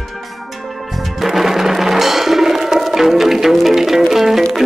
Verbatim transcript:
(no speech)